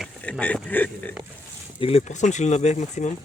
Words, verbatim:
এগুলো পছন্দ ছিল না ব্যাগ ম্যাক্সিমাম